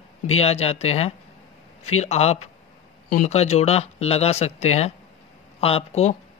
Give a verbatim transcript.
भी आ जाते हैं। फिर आप उनका जोड़ा लगा सकते हैं। आपको